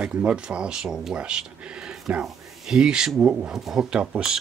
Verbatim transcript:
like Mud Fossil West. Now, he hooked up with